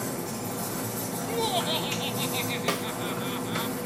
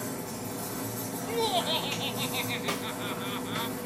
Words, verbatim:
(no speech)